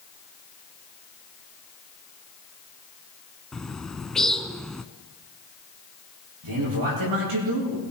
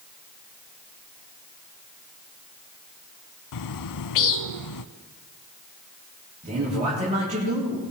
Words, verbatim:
Then what am I to do?